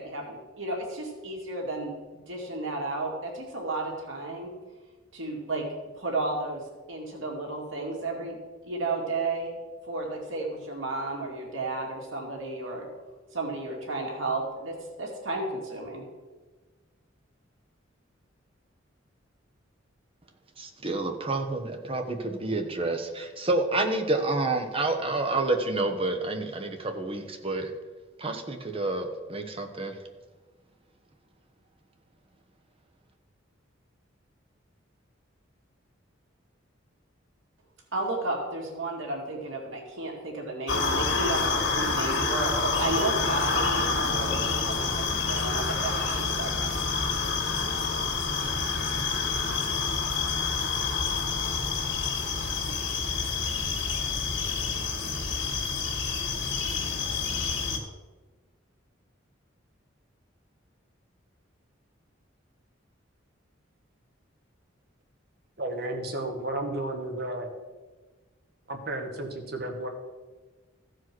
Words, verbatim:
They have, you know, it's just easier than dishing that out. That takes a lot of time to like put all those into the little things every, you know, day for, like, say it was your mom or your dad or somebody or somebody you're trying to help. That's, that's time consuming. Still a problem that probably could be addressed. So I need to, um, I'll, I'll, I'll let you know, but I need, I need a couple weeks, but possibly could uh, make something. I'll look up, there's one that I'm thinking of and I can't think of the name. I know. So what I'm doing is uh, I'm paying attention to that, what